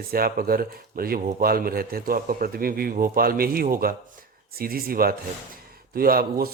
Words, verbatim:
जैसे आप अगर मान भोपाल में रहते हैं तो आपका प्रतिबिंब भी भोपाल में ही होगा, सीधी सी बात है। तो आप वो